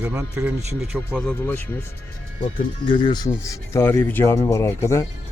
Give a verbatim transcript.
zaman trenin içinde çok fazla dolaşmıyoruz. Bakın görüyorsunuz, tarihi bir cami var arkada.